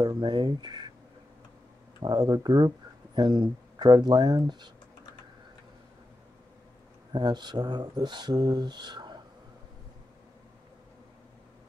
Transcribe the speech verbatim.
Other mage, my other group in Dreadlands. As uh, this is